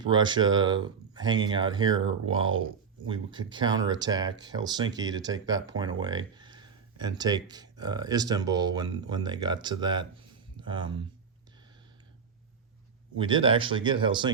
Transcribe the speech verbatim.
Russia hanging out here while we could counterattack Helsinki to take that point away and take uh, Istanbul when, when they got to that. Um, we did actually get Helsinki.